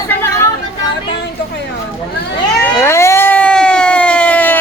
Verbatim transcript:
Sa loob, ang dami. Patahan ko kayo.